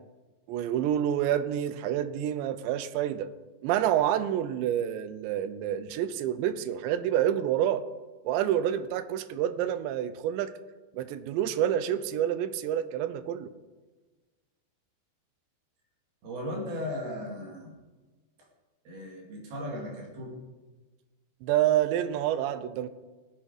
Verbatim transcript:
ويقولوا له يا ابني الحاجات دي ما فيهاش فايده، منعوا عنه ال- ال- ال- الشيبسي والبيبسي والحاجات دي، بقى يجروا وراه وقالوا الراجل بتاع الكشك الواد ده لما يدخل لك ما تدلوش ولا شيبسي ولا بيبسي ولا الكلام ده كله. هو الواد ده آه، بيتفرج على كرتون. ده ليل نهار قاعد قدام